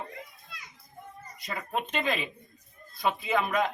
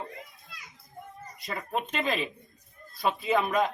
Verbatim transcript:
সেটা করতে পেরে সত্যি আমরা